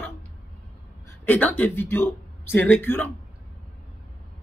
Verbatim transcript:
Et dans tes vidéos, c'est récurrent.